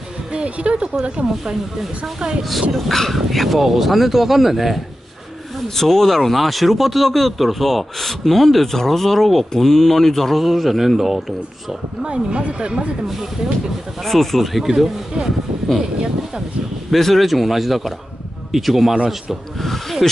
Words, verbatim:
でひどいところだけはもう一回塗ってるんでさんかい白パテ。やっぱ押さねえと分かんないね。そうだろうな。白パテだけだったらさ、なんでザラザラがこんなにザラザラじゃねえんだと思ってさ。前に混ぜた混ぜても平気だよって言ってたから。そうそう平気だよ。でやってみたんですよ。ベースレッジも同じだから。いちごマラチと。